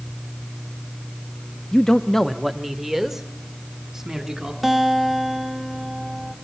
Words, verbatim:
You don't know in what need he is. Smerdyko.